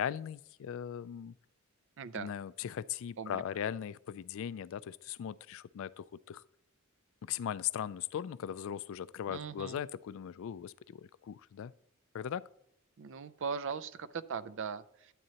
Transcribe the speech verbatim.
реальный, эм, не Да, знаю, психотип, про облик. реальное их поведение, да. То есть ты смотришь вот на эту вот их максимально странную сторону, когда взрослые уже открывают Мгм. глаза и такой думаешь: "О, господи, ой, какой ужас", да? Как-то так? Ну, пожалуйста, как-то так, да.